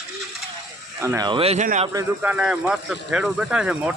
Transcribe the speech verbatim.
અને હવે છે ને આપણી દુકાને મસ્ત ખેડૂત બેઠા છે મોટા